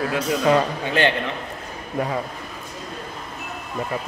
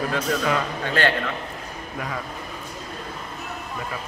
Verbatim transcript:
เริ่มเริ่มแล้วครั้งแรกเลยเนาะนะครับนะครับ